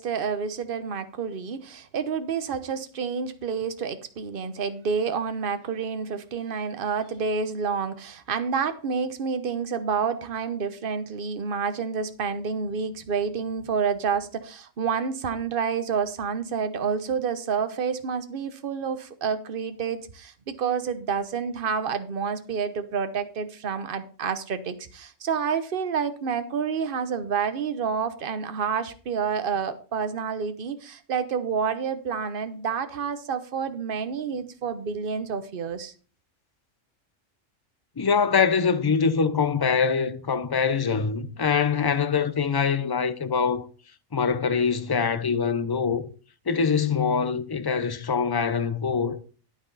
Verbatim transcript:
uh, visited Macquarie, it would be such a strange place to experience a day on Macquarie in fifty-nine Earth days long, and that makes me think about time differently. Imagine the spending weeks waiting for a just one sunrise or sunset. Also, the surface must be full of uh, creates because it doesn't have atmosphere to protect it from ad- aesthetics. So I feel like Mercury has a very rough and harsh peer, uh, personality, like a warrior planet that has suffered many hits for billions of years. Yeah, that is a beautiful compar comparison. And another thing I like about Mercury is that even though it is small, it has a strong iron core.